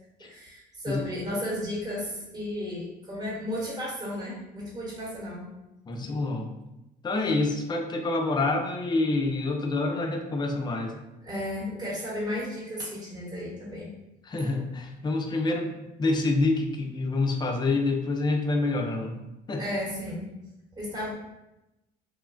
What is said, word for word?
sobre nossas dicas e como é motivação, né? Muito motivacional. Muito bom. Então é isso. Espero ter colaborado e outra hora a gente conversa mais. É, eu quero saber mais dicas fitness aí também. Vamos primeiro decidir o que, que vamos fazer e depois a gente vai melhorando. É, sim. Está